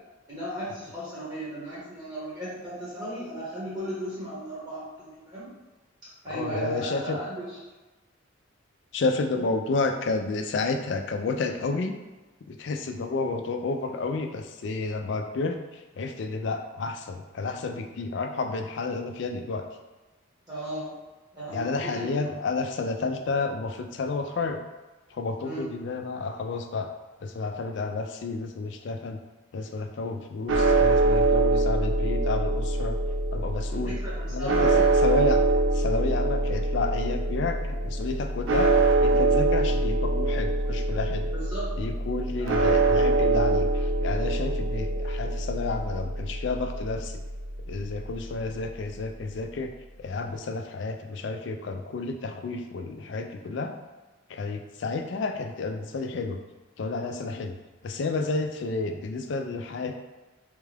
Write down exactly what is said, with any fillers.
ان انا عكس صحاب ثانويه، ده بالعكس، ان انا لو رجعت ثالثه ثانوي انا هخلي كل دروسي مع الاربعه بتوعي، فاهم؟ اه هيبقى يعني انا شايف ان وش. شايف ان الموضوع كان ساعتها كان متعب قوي، بتحس ان هو موضوع اوفر قوي، بس لما كبرت عرفت ان لا، احسن، كان احسن بكتير، ارحم من الحاله اللي انا فيها دلوقتي. اه يعني انا اكيد حاليا انا في سنه ثالثه، المفروض سنه واتخرج، فمطلوب مني ان انا خلاص بقى لازم اعتمد على نفسي، لازم اشتغل، لازم اكون فلوس، لازم اتجوز، اعمل بيت، اعمل اسره، ابقى مسؤول. الفكره انما نفسها. ثانويه ثانويه عامه كانت لا، هي كبيره، كانت مسؤوليتك كلها انت تذاكر عشان يبقى مجموع حلو، تخش كلها حلو، بالظبط. دي كل العبء اللي عليك. يعني انا شايف ان حياه الثانويه العامه لو ما كانش فيها ضغط نفسي، زي كل شويه ذاكر ذاكر ذاكر، أهم سنة في حياتي مش عارف إيه، كان كل التخويف والحاجات دي كلها، كانت ساعتها كانت تبقى بالنسبة لي حلوة، كنت أقول عليها سنة حلوة، بس هي ما زالت في بالنسبة للحياة